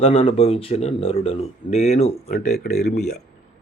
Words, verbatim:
అనుభవించిన నరుడను. నేను అంటే ఇక్కడ ఇర్మియా